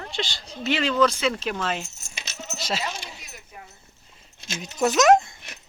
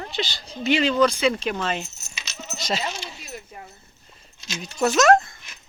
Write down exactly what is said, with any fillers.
Бачиш, білі ворсинки має. Ще. Де вони білі взяли? Від козла?